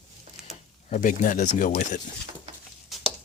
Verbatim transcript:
our big nut doesn't go with it.